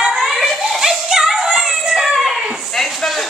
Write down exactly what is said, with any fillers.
It's got lasers!